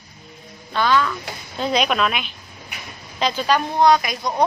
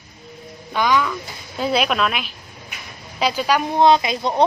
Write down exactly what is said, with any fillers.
Đó, cái rễ của nó này. Tại chúng ta mua cái gỗ